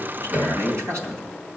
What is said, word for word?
Turning, trust me.